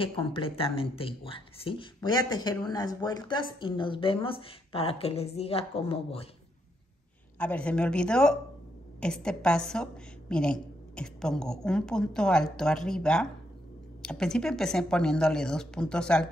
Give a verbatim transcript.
completamente igual, ¿sí? Voy a tejer unas vueltas y nos vemos para que les diga cómo voy. A ver, se me olvidó este paso. Miren, pongo un punto alto arriba. Al principio empecé poniéndole dos puntos altos.